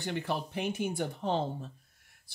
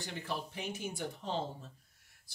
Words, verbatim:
It's going to be called Paintings of Home.